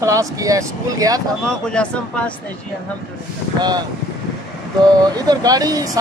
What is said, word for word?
Class किया है, school गया था। पास हाँ, तो इधर गाड़ी